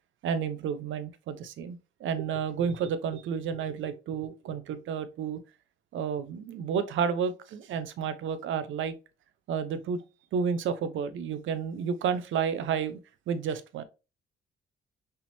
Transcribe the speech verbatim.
and improvement for the same. And uh, going for the conclusion, I would like to conclude uh, to uh, both hard work and smart work are like uh, the two two wings of a bird. You can you can't fly high with just one.